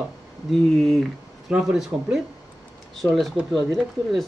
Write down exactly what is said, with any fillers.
The transfer is complete. So let's go to a directory. Let's